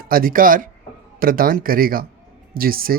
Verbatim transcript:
अधिकार प्रदान करेगा, जिससे